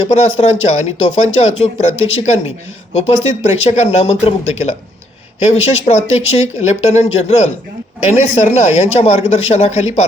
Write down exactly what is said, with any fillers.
क्षेपणास्त्रांच्या आणि तोफांच्या अचूक प्रात्यक्षिकांनी उपस्थित प्रेक्षकांना मंत्रमुग्ध केला। हे विशेष प्रात्यक्षिक lieutenant general N S Sarna यांच्या मार्गदर्शनाखाली पार